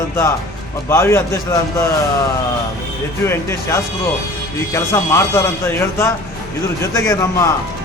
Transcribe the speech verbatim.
ಅಂತ ಭಾವಿ ಅಧ್ಯಕ್ಷರಾದಂಥ ಎಚ್ ಯು ವೆಂಕಟೇಶ್ ಶಾಸಕರು ಈ ಕೆಲಸ ಮಾಡ್ತಾರಂತ ಹೇಳ್ತಾ, ಇದ್ರ ಜೊತೆಗೆ ನಮ್ಮ